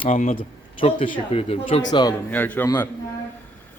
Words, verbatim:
Anladım. Çok teşekkür ediyorum. Çok sağ olun. İyi akşamlar.